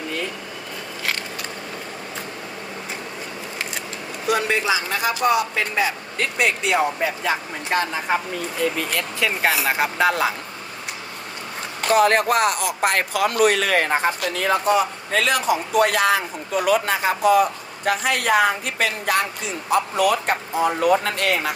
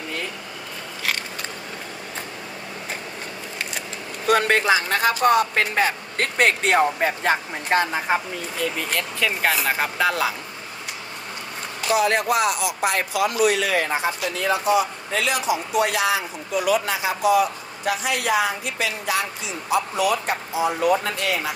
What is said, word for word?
ส่วนเบรกหลังนะครับก็เป็นแบบดิสเบรกเดี่ยวแบบหยักเหมือนกันนะครับมี เอ บี เอส เช่นกันนะครับด้านหลังก็เรียกว่าออกไปพร้อมลุยเลยนะครับตัวนี้แล้วก็ในเรื่องของตัวยางของตัวรถนะครับก็จะให้ยางที่เป็นยางกึ่งออฟโรดกับออนโรดนั่นเองนะ